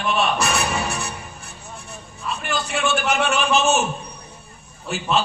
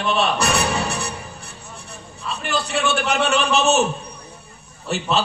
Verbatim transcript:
বাবা আপনি অস্বীকার করতে পারবেন রোহন বাবু ওই